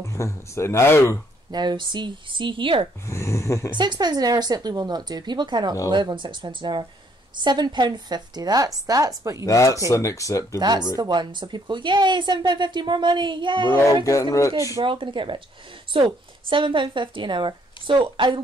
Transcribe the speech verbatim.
So now. Now, see, see here. Sixpence an hour simply will not do. People cannot no. live on sixpence an hour. Seven pound fifty. That's that's what you. That's need to an acceptable. That's rate. The one. So people go, yay, seven pound fifty, more money, yay, we're all getting rich. Good. We're all going to get rich. So seven pound fifty an hour. So I